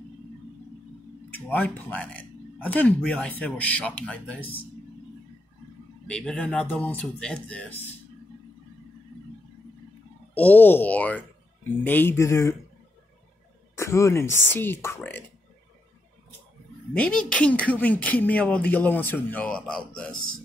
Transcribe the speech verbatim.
Dry planet. I didn't realize they were shocking like this. Maybe they're not the ones who did this. Or maybe they're Coon in secret. Maybe King Coon and King Meow are the only ones who know about this.